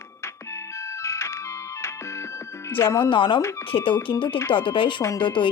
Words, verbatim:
যেমন নরম, খেতেও কিন্তু ঠিক ততটাই সুন্দর তৈরি।